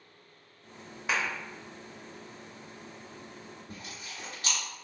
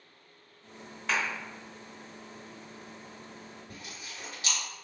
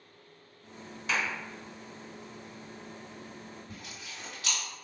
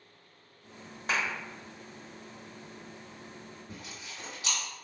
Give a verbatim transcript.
(no speech)